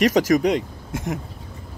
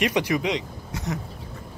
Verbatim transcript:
Keep it too big.